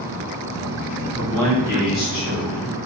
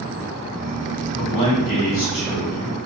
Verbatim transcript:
One pays two.